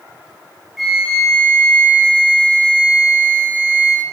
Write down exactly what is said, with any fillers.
(no speech)